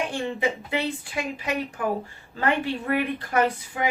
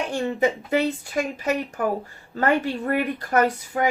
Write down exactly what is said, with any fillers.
that these two people may be really close friends.